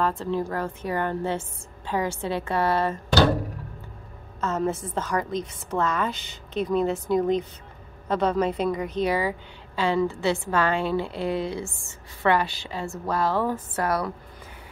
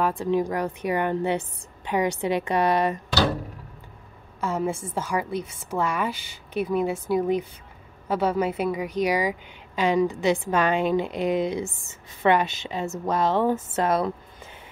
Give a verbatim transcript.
Lots of new growth here on this Parasitica. Um, this is the Heartleaf Splash. Gave me this new leaf above my finger here. And this vine is fresh as well. So